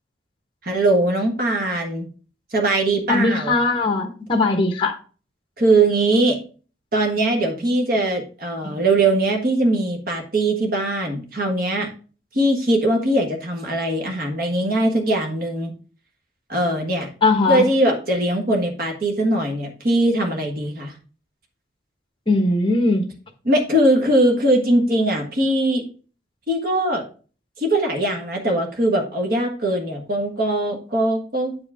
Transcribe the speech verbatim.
ฮัลโหลน้องป่านสบายดีเปล่าสวัสดีค่ะสบายดีค่ะคืองี้ตอนเนี้ยเดี๋ยวพี่จะเอ่อเร็วๆเนี้ยพี่จะมีปาร์ตี้ที่บ้านคราวเนี้ยพี่คิดว่าพี่อยากจะทำอะไรอาหารอะไรง่ายๆสักอย่างหนึ่งเออเนี่ยอ่าฮะเพื่อที่แบบจะเลี้ยงคนในปาร์ตี้สักหน่อยเนี่ยพี่ทำอะไรดีคะ อืมไม่คือคือคือจริงๆอ่ะพี่พี่ก็คิดไปหลายอย่างนะแต่ว่าคือแบบเอายากเกินเนี่ยก็ก็ก็ก็